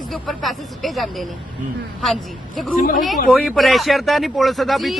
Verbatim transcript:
ਦੇ ਉੱਪਰ ਪੈਸੇ ਸੁੱਟੇ ਜਾਂਦੇ ਨੇ। ਹਾਂਜੀ, ਜੇ ਗਰੁੱਪ ਨੇ ਕੋਈ ਪ੍ਰੈਸ਼ਰ ਤਾਂ ਨਹੀਂ ਪੁਲਿਸ ਦਾ ਵੀ